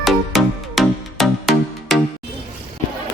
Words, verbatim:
(no speech)